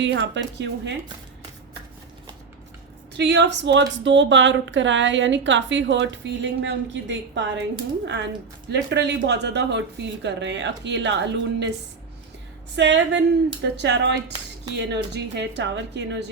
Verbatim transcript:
यहाँ पर क्यों है। थ्री ऑफ स्वॉर्ड्स दो बार उठ कर आया, यानी काफ़ी हर्ट फीलिंग मैं उनकी देख पा रही हूँ एंड लिटरली बहुत ज़्यादा हर्ट फील कर रहे हैं, अकेला, अलोननेस। सेवन द चैरॉट की एनर्जी है, टावर की एनर्जी